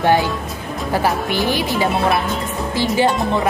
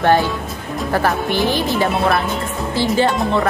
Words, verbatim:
baik, tetapi tidak mengurangi tidak mengurangi